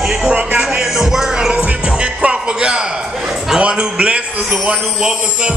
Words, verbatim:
Get crunk out there in the world. Let's see if we can get crunk for God. The one who blessed us, the one who woke us up.